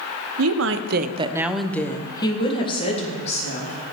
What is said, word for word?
You might think that now and then he would have said to himself,